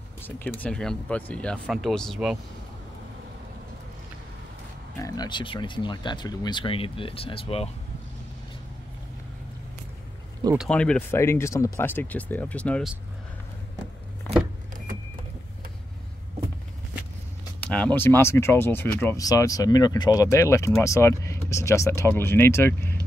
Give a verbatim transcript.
So keep the centering on both the uh, front doors as well. And no chips or anything like that through the windscreen as well. A little tiny bit of fading just on the plastic just there, I've just noticed. Um, obviously master controls all through the driver's side, so mirror controls up there, left and right side. Just adjust that toggle as you need to.